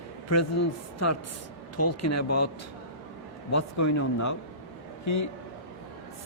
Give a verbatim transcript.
president starts talking about what's going on now, he